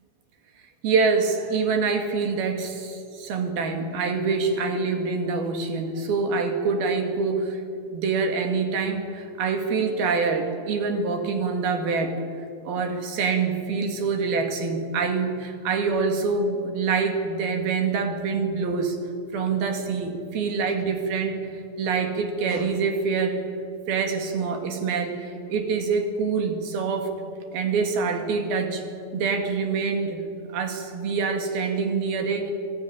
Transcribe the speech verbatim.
Yes, even I feel that sometime. I wish I lived in the ocean so I could I go there anytime. I feel tired even walking on the wet or sand feels so relaxing. I I also like that when the wind blows from the sea feel like different, like it carries a fair fresh smo- smell. It is a cool, soft and a salty touch that remained us we are standing near a